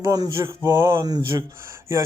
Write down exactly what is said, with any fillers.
Boncuk boncuk